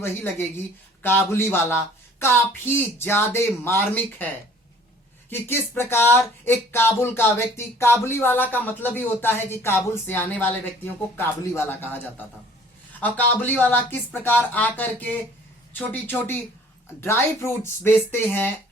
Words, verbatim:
वही लगेगी काबुली वाला काफी ज्यादा मार्मिक है कि किस प्रकार एक काबुल का व्यक्ति, काबुली वाला का मतलब ही होता है कि काबुल से आने वाले व्यक्तियों को काबुली वाला कहा जाता था। अब काबुली वाला किस प्रकार आकर के छोटी छोटी ड्राई फ्रूट्स बेचते हैं